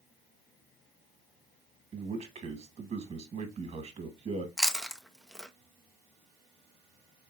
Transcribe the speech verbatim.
In which case the business might be hushed up yet.